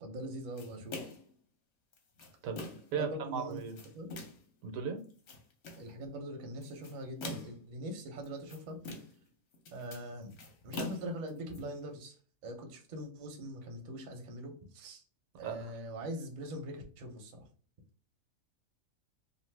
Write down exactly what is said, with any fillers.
طب ده لذيذ قوي بشوف. طب ايه افلام عربيه بتقول ايه؟ الحاجات برضو اللي كان نفسي اشوفها جدا، اللي نفسي لحد دلوقتي اشوفها، آه مش عارف اتفرج ولا بيكي بلايندرز. آه كنت شفت له موسم ما كملتوش، عايز اكمله. آه وعايز بريزون بريك اشوفه الصراحه.